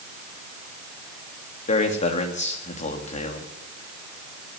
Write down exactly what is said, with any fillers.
Various veterans had told him tale.